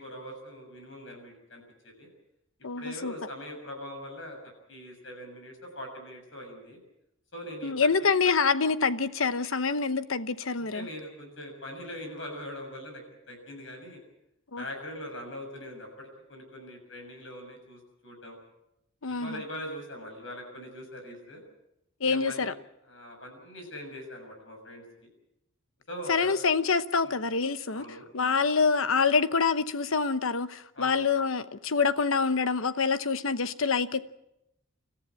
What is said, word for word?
నాలుగు hours minimum కనిపి కనిపించేది. ఓహో! ఇప్పుడేమో సూపర్. సమయం ప్రభావం వల్ల ముప్పై ఏడు మినిట్సో, నలభై మినిట్సో అయింది. సో, నేను ఈ హ్మ్. ముప్పై ఎందుకండి హాబీని తగ్గిచ్చారు? సమయంని ఎందుకు తగ్గిచ్చారు అంటే మీరు? నేను కొంచెం పనిలో ఇన్వాల్వ్ అవ్వడం వల్ల నాకిది తగ్గింది గానీ, ఓహ్! బ్యాక్‌గ్రౌండ్‌లో రన్ అవుతూనే ఉంది. అప్పటికి కొన్ని కొన్ని ట్రెండింగ్‌లో ఉన్నాయి చూసి చూడడం. ఇవాళ ఆహా! ఇవాళ చూసా మళ్ళీ. ఇవాళ కొన్ని చూసా రీల్స్. ఇక ఏం మళ్ళీ జూసారో? ఆహ్, అవన్నీ సెండ్ చేశానన్నమాట మా ఫ్రెండ్స్‌కి. సో, ఒక సరే నువ్వు సెండ్ చేస్తావు కదా రీల్సు. అవును. వాళ్ళు ఆల్రెడీ కూడా అవి చూసే ఉంటారు. అవును. వాళ్ళు చూడకుండా ఉండడం, ఒకవేళ చూషినా జస్ట్ లైక్